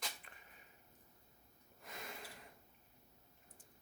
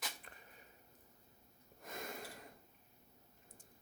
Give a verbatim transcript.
(no speech)